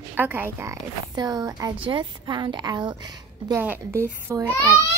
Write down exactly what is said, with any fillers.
Okay guys, so I just found out that this sport like